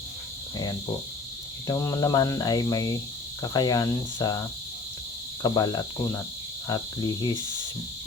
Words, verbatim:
Ayan po. Ito naman ay may kakayahan sa kabal at kunat at lihis.